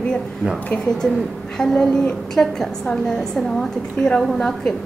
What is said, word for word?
كبير. نعم. كيف يتم حله لثلاث صار له سنوات كثيرة وهناك